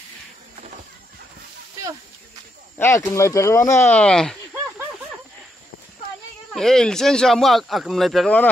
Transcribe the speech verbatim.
Akum lai pegawana. Eh, lisensi amu akum lai pegawana.